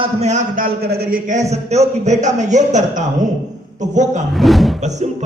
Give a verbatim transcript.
आंख में आंख डालकर अगर ये कह सकते हो कि बेटा मैं ये करता हूं तो वो काम करो, बस सिंपल।